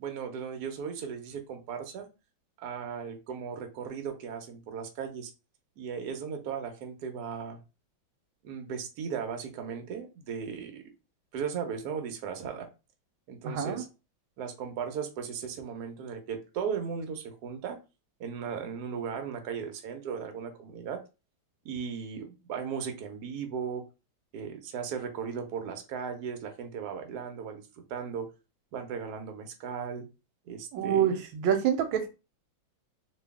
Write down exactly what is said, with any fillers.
Bueno, de donde yo soy se les dice comparsa al como recorrido que hacen por las calles y ahí es donde toda la gente va mm, vestida básicamente de, pues ya sabes, ¿no? Disfrazada. Ajá. Entonces, las comparsas, pues es ese momento en el que todo el mundo se junta en una- en un lugar, una calle del centro, de alguna comunidad, y hay música en vivo, eh, se hace recorrido por las calles, la gente va bailando, va disfrutando, van regalando mezcal, Uy, este, yo siento que es